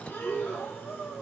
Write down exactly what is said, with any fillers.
(no speech)